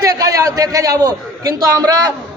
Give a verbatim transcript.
দেখে যাব, কিন্তু আমরা